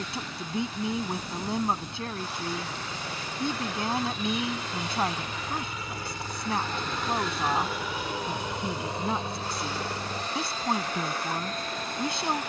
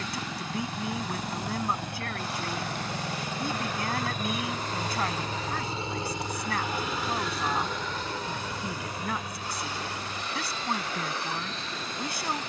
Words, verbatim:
took to beat me with the limb of a cherry tree. He began at me and tried in the first place to snap my clothes off, but he did not succeed. At this point, therefore, we shall